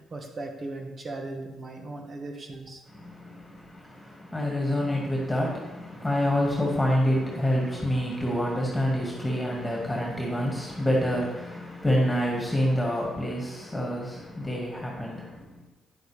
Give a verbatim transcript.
perspective and challenge my own assumptions. I resonate with that. I also find it helps me to understand history and uh, current events better when I've seen the places they happened.